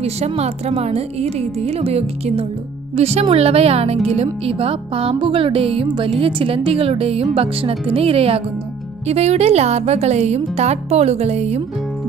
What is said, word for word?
വിഷം മാത്രമാണ് ഈ രീതിയിൽ ഉപയോഗിക്കുന്നുള്ളൂ. വിഷമുള്ളവയാണെങ്കിലും ഇവ പാമ്പുകളുടെയും വലിയ ചിലന്തികളുടെയും ഭക്ഷണത്തിന് ഇരയാകുന്നു. ഇവയുടെ ലാർവകളെയും ടാഡ്പോളുകളെയും